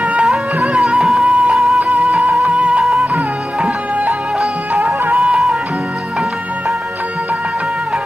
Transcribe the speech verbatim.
(no speech)